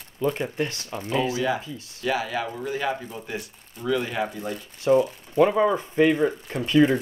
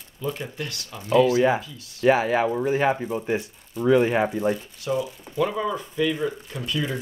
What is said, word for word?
Look at this amazing oh, yeah. piece. Yeah, yeah, we're really happy about this. Really happy. Like, so one of our favorite computer